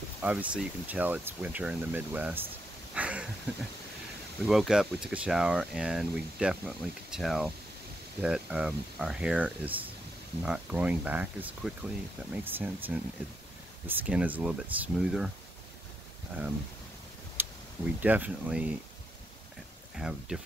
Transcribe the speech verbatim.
Obviously you can tell it's winter in the Midwest. We woke up, we took a shower, and we definitely could tell that um, our hair is not growing back as quickly, if that makes sense, and it, the skin is a little bit smoother. Um, we definitely have different